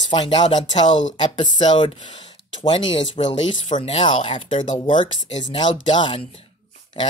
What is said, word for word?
find out until episode twenty is released for now, after the works is now done.